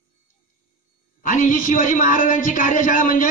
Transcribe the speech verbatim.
आणि ही शिवाजी महाराजांची कार्यशाळा म्हणजे